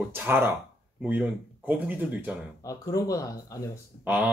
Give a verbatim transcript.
뭐 자라 뭐 이런 거북이들도 있잖아요. 아 그런 건 안 안 해봤어요. 아